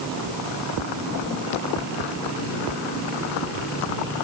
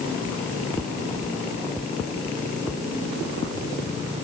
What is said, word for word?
(no speech)